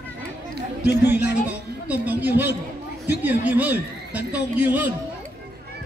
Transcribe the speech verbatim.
Trường Thủy là đội bóng cầm bóng nhiều hơn, dứt điểm nhiều hơn, tấn công nhiều hơn.